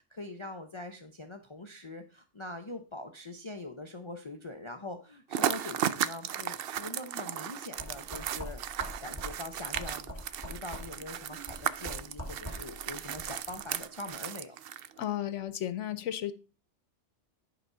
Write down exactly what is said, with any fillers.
可以让我在省钱的同时，那又保持现有的生活水准，然后生活水平呢不不那么明显的就是感觉到下降呢？不知道你有没有什么好的建议，或者是有什么小方法、小窍门儿没有？哦，了解，那确实